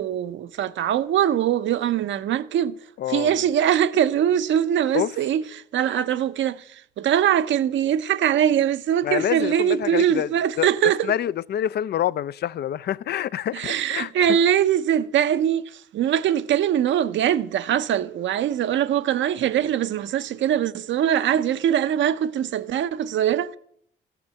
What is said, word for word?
فاتعوّر وهو بيُقع من المركب، في آه. أشجان أكلوه شُفنا بس أوف! إيه، طلع أطرافه كده، وطلع كان بيضحك عليّا بس هو ما كان لازم يكون خلّاني بيضحك طول عليكِ ده الوقت ده ده سيناريو ده سيناريو فيلم رعب مش رحلة ده. خلّاني صدّقني هو كان بيتكلّم إن هو بجد حصل، وعايزة أقول لك هو كان رايح الرحلة بس ما حصلش كده، بس هو قعد يقول كده أنا بقى كنت مصدّقة، أنا كنت صغيرة